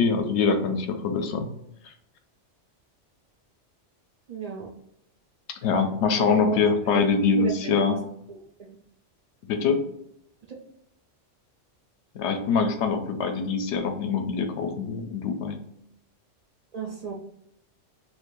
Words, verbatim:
Also jeder kann sich ja verbessern. Ja. Ja, mal schauen, ob wir beide dieses Jahr... Bitte? Bitte? Ja, ich bin mal gespannt, ob wir beide dieses Jahr noch eine Immobilie kaufen in Dubai. Ach so.